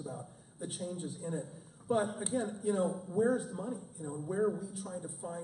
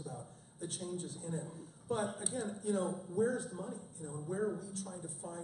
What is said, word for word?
about the changes in it. But again, you know, where's the money? You know, where are we trying to find